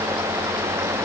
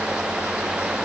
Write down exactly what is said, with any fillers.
(no speech)